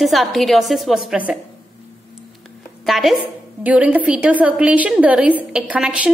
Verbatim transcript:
arteriosus was present. That is, during the fetal circulation, there is a connection